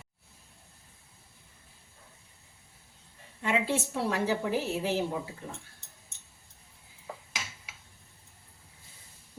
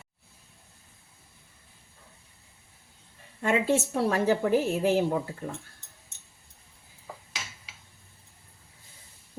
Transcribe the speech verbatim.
அரை டீஸ்பூன் மஞ்சள் பொடி, இதையும் போட்டுக்கலாம்.